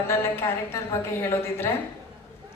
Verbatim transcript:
ನನ್ನ ಕ್ಯಾರೆಕ್ಟರ್ ಬಗ್ಗೆ ಹೇಳೋದಿದ್ರೆ